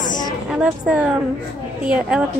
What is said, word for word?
I love the, um, the elephant.